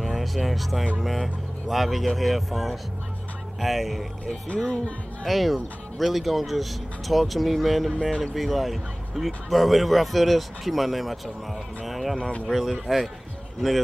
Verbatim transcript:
Man, this ain't stink, man. Live in your headphones. Hey, if you ain't really gonna just talk to me man to man and be like, bro, where I feel this, keep my name out your mouth, man. Y'all know I'm really, hey, niggas.